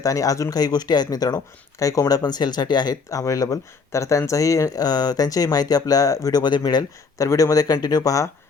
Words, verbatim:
आणि अजून काही गोष्टी आहेत मित्रांनो, काही कोंबड्या पण सेलसाठी आहेत अवेलेबल, तर त्यांचाही त्यांचीही माहिती आपल्या व्हिडिओमध्ये मिळेल. तर व्हिडिओमध्ये कंटिन्यू पहा.